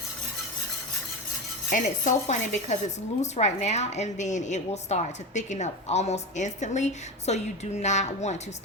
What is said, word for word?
And it's so funny because it's loose right now, and then it will start to thicken up almost instantly. So you do not want to